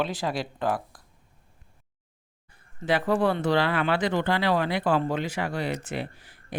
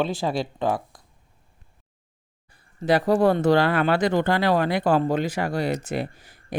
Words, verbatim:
কলি শাকের টক। দেখো বন্ধুরা, আমাদের উঠানে অনেক অম্বলি শাক হয়েছে।